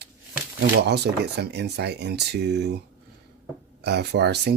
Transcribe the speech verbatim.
And we'll also get some insight into, uh, for our single